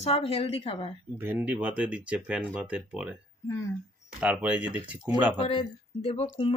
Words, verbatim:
সব হেলদি খাবার। ভেন্ডি ভাতে দিচ্ছে ফ্যান ভাতের পরে। হুম, তারপরে যে দেখছি কুমড়া ভাতে দেব। কুমড়া